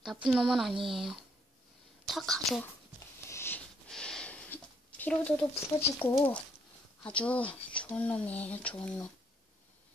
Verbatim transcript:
나쁜 놈은 아니에요. 다 가져. 피로도도 풀어지고 아주 좋은 놈이에요. 좋은 놈.